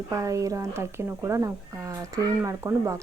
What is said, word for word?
ಸ್ವಲ್ಪ ಇರೋಂಥ ಅಕ್ಕಿನೂ ಕೂಡ ನಾವು ಕ್ಲೀನ್ ಮಾಡ್ಕೊಂಡು ಬಾಕ್ಸ್